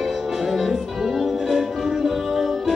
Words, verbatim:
(no speech)